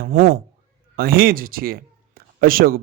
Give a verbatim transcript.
હું અહીં જ છીએ. અશોક